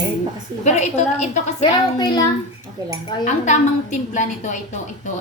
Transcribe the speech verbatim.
Pero ito ito kasi pero okay ang, lang. Okay lang. Kaya ang tamang timpla nito ito ito